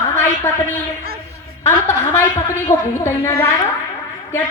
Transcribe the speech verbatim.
हमारी पत्नी अब तो हमारी पत्नी को भूत ही ना जाएगा।